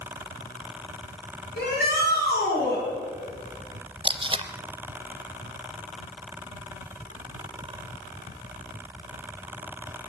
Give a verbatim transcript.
(no speech)